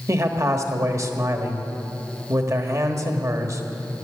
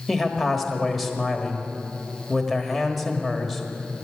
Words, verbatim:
He had passed away smiling, with their hands in hers,